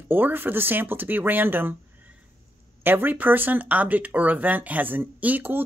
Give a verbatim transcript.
order for the sample to be random, every person, object, or event has an equal